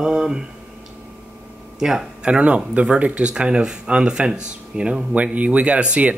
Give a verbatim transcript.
Um, yeah, I don't know. The verdict is kind of on the fence, you know? When you, we got to see it